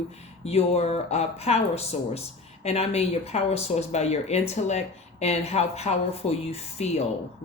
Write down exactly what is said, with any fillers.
your uh, power source. And I mean your power source by your intellect and how powerful you feel,